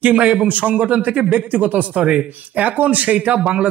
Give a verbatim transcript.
কিংবা এবং সংগঠন থেকে ব্যক্তিগত স্তরে। এখন সেইটা বাংলাদেশ